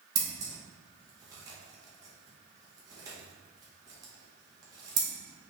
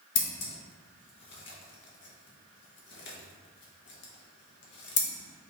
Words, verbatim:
(no speech)